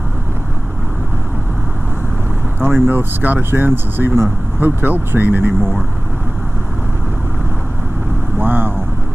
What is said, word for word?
I don't even know if Scottish Inns is even a hotel chain anymore. Wow.